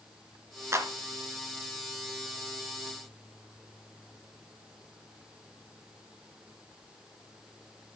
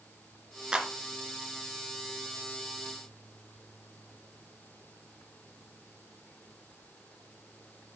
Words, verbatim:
(no speech)